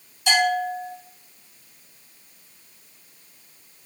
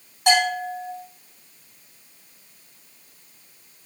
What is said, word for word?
(no speech)